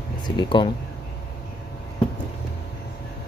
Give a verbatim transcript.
silicon